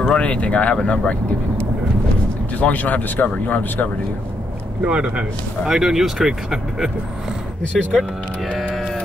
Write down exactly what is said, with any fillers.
Run anything, I have a number I can give you. Yeah. As long as you don't have Discover. You don't have Discover, do you? No, I don't have it. Right. I don't use credit card. This is good? Uh, yeah.